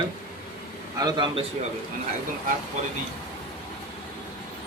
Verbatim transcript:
আরো দাম বেশি হবে, মানে একদম হাত পরে দিই।